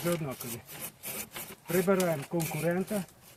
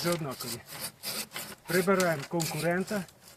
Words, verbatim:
Вже однакові. Прибираємо конкурента,